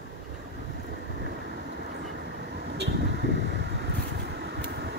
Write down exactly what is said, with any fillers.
(no speech)